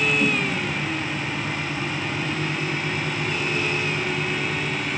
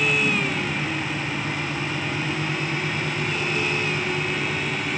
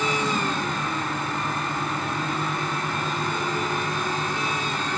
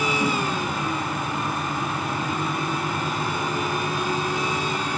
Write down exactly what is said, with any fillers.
(no speech)